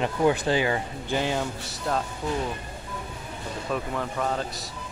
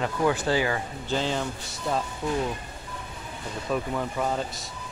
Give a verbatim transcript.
Of course, they are jam stock full of the Pokemon products.